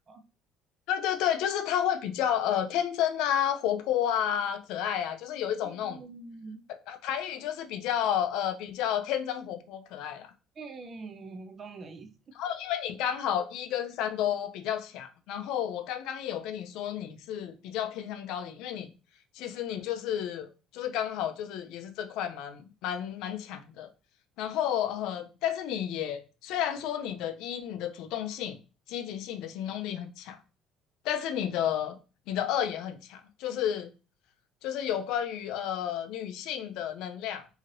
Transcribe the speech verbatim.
对对对，就是他会比较呃天真啊、活泼啊、可爱啊，就是有一种那种嗯呃台语就是比较呃比较天真活泼可爱啦。嗯嗯嗯，我懂你的意思。因为你刚好一跟三都比较强，然后我刚刚也有跟你说你是比较偏向高龄，因为你其实你就是就是刚好就是也是这块蛮蛮蛮强的。然后呃，但是你也虽然说你的一你的主动性、积极性的行动力很强，但是你的你的二也很强，就是就是有关于呃女性的能量。